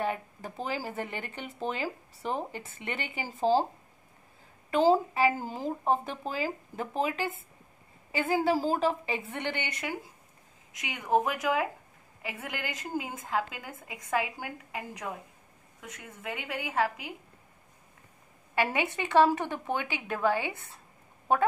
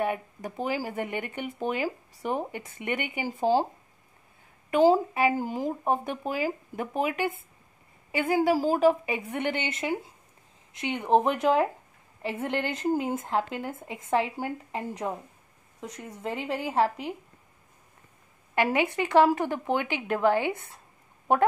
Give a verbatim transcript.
that the poem is a lyrical poem, so it's lyric in form. Tone and mood of the poem. The poetess is in the mood of exhilaration. She is overjoyed. Exhilaration means happiness, excitement and joy. So she is very very happy. And next we come to the poetic device. What are